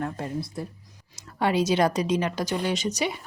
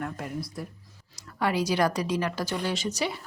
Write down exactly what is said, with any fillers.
না প্যারেন্টসদের। আর এই যে রাতের ডিনারটা চলে এসেছে,